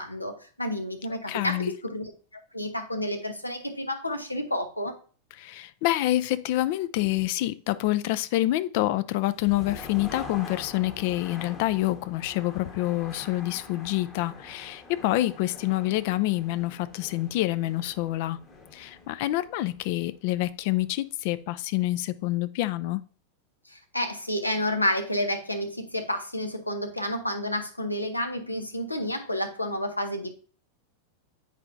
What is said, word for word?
Ma dimmi, ti è mai capitato di Okay. scoprire un'affinità con delle persone che prima conoscevi poco? Beh, effettivamente sì, dopo il trasferimento ho trovato nuove affinità con persone che in realtà io conoscevo proprio solo di sfuggita e poi questi nuovi legami mi hanno fatto sentire meno sola. Ma è normale che le vecchie amicizie passino in secondo piano? Eh sì, è normale che le vecchie amicizie passino in secondo piano quando nascono dei legami più in sintonia con la tua nuova fase di